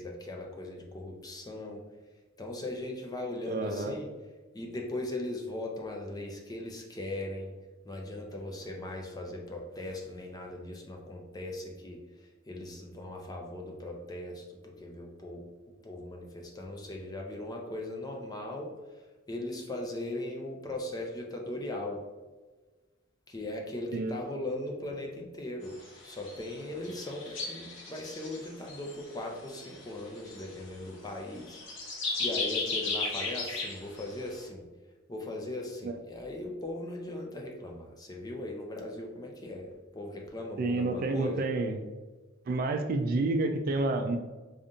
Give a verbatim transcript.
aquela coisa de corrupção. Então, se a gente vai olhando uhum. assim, e depois eles votam as leis que eles querem, não adianta você mais fazer protesto, nem nada disso, não acontece que eles vão a favor do protesto, porque vê o povo, o povo manifestando, ou seja, já virou uma coisa normal eles fazerem o processo ditatorial, que é aquele que está rolando no planeta inteiro. Só tem eleição que vai ser o ditador por quatro ou cinco anos, dependendo do país. E aí aquele lá fala, é assim, vou fazer assim, vou fazer assim. E aí o povo não adianta reclamar. Você viu aí no Brasil como é que é? O povo reclama. Sim, não tem, não tem. Por mais que diga que tem uma,